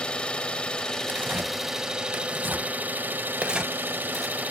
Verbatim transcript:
(no speech)